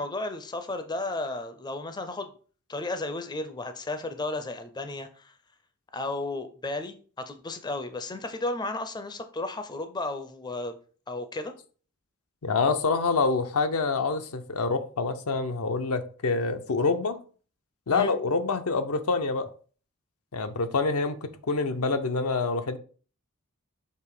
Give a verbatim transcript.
موضوع السفر ده، لو مثلا تاخد طريقة زي ويز اير وهتسافر دولة زي ألبانيا او بالي هتتبسط قوي. بس انت في دول معينة اصلا نفسك تروحها في اوروبا او او كده؟ يعني انا الصراحه لو حاجه عاوز أسف- اروحها مثلا هقول لك آه، في اوروبا. لا لو امم اوروبا هتبقى بريطانيا بقى. يعني بريطانيا هي ممكن تكون البلد اللي انا الوحيد